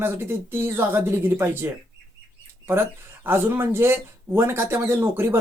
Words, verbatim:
ती ती जागा दिली गेली पाहिजे. परत अजून म्हणजे वन खात्यामध्ये नोकरी